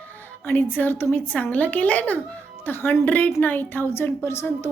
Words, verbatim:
आणि जर तुम्ही चांगलं केलं आहे ना तर हंड्रेड नाही थाउजंड पर्सेंट